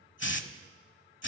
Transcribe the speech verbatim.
(no speech)